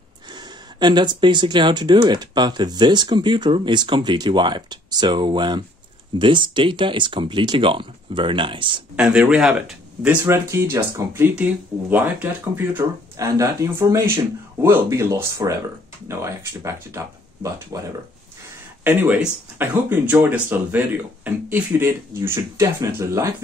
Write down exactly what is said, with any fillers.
And that's basically how to do it, but this computer is completely wiped. So um, this data is completely gone. Very nice. And there we have it. This red key just completely wiped that computer, and that information will be lost forever. No, I actually backed it up, but whatever. Anyways, I hope you enjoyed this little video, and if you did, you should definitely like